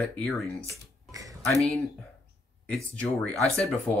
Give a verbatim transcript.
Earrings. I mean, it's jewelry. I've said before,